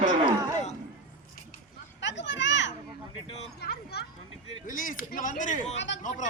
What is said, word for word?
release இங்க வந்துரு no problem